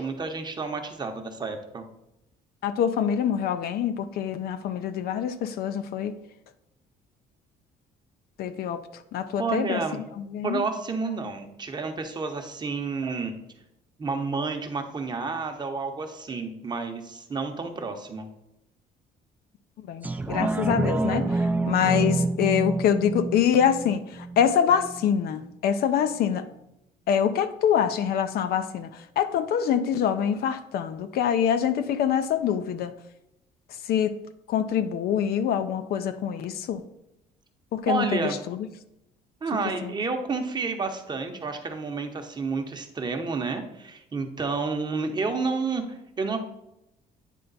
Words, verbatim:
Muita gente traumatizada nessa época. A tua família morreu alguém? Porque na família de várias pessoas não foi? Teve óbito. Na tua teve assim? Olha, Alguém? próximo não. Tiveram pessoas assim, uma mãe de uma cunhada ou algo assim, mas não tão próximo. Tudo bem, graças a Deus, né? Mas é, o que eu digo, e assim, essa vacina, essa vacina, é, o que é que tu acha em relação à vacina? É tanta gente jovem infartando, que aí a gente fica nessa dúvida se contribuiu alguma coisa com isso, porque não teve Olha, estudos ai, suficientes. eu confiei bastante, eu acho que era um momento assim muito extremo, né? Então, eu não, eu não